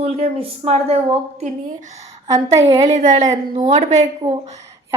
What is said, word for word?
ಸ್ಕೂಲ್ಗೆ ಮಿಸ್ ಮಾಡದೆ ಹೋಗ್ತೀನಿ ಅಂತ ಹೇಳಿದ್ದಾಳೆ. ನೋಡಬೇಕು